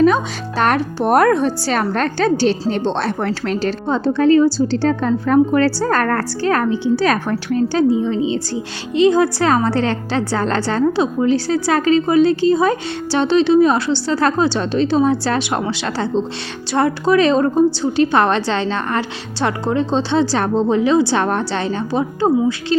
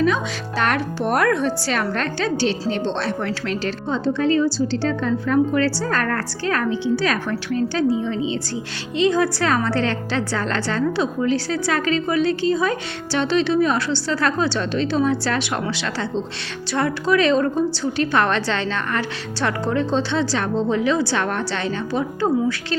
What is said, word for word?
নাও, তারপর হচ্ছে আমরা একটা ডেট নেব অ্যাপয়েন্টমেন্টের। গতকালই ও ছুটিটা কনফার্ম করেছে আর আজকে আমি কিন্তু অ্যাপয়েন্টমেন্টটা নিয়েও নিয়েছি। এই হচ্ছে আমাদের একটা জ্বালা, জানো তো, পুলিশের চাকরি করলে কি হয়, যতই তুমি অসুস্থ থাকো, যতই তোমার যা সমস্যা থাকুক, ছট করে ওরকম ছুটি পাওয়া যায় না, আর ছট করে কোথাও যাব বললেও যাওয়া যায় না, বড্ড মুশকিল